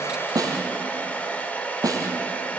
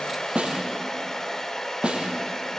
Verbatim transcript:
(no speech)